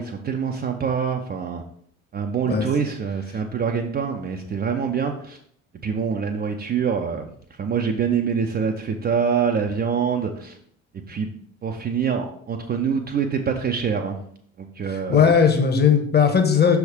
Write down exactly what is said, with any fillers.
Ils sont tellement sympas. Enfin, enfin, bon, le Bah, c'est- tourisme, euh, c'est un peu leur gagne-pain, mais c'était vraiment bien. Et puis bon, la nourriture. euh, Enfin, moi, j'ai bien aimé les salades feta, la viande. Et puis, pour finir, entre nous, tout était pas très cher, hein. Donc, euh, ouais, j'imagine. Ben, en fait, c'est ça.